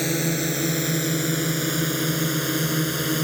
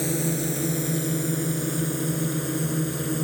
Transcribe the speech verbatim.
(no speech)